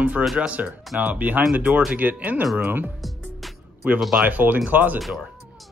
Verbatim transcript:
for a dresser. Now, behind the door to get in the room, we have a bifolding closet door.